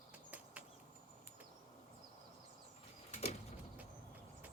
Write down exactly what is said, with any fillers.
(no speech)